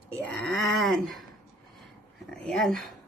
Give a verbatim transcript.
Ayan. Ayan.